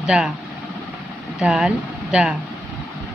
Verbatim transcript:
दा, दाल दा।